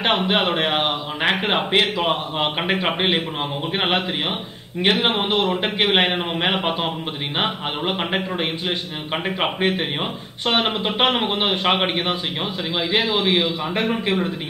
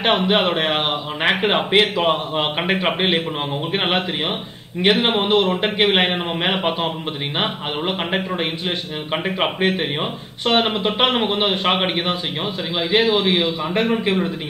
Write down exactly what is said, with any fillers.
வந்து அதோட நேக்கட் அப்படியே கண்டக்டர் அப்படியே லே பண்ணுவாங்க. உங்களுக்கு நல்லா தெரியும். இங்கேருந்து நம்ம வந்து ஒரு ஒன் டென் கேவி லைனை நம்ம மேலே பார்த்தோம் அப்படின்னு பார்த்தீங்கன்னா அதில் உள்ள கண்டக்டரோட இன்சுலேஷன் கண்டக்டர் அப்படியே தெரியும். ஸோ அதை நம்ம தொட்டால் நமக்கு வந்து அது ஷாக் அடிக்க தான் செய்யும். சரிங்களா? இதே ஒரு அண்டர் கிரவுண்ட் கேபிள் எடுத்துட்டீங்க